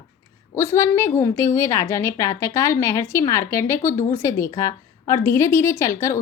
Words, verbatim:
उस वन में घूमते हुए राजा ने प्रातःकाल महर्षि मार्कंडेय को दूर से देखा और धीरे धीरे चलकर